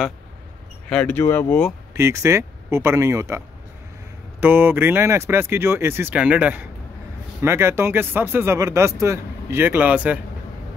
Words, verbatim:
Head जो है वो ठीक से ऊपर नहीं होता। तो ग्रीन लाइन एक्सप्रेस की जो एसी स्टैंडर्ड है, मैं कहता हूँ कि सबसे ज़बरदस्त ये क्लास है।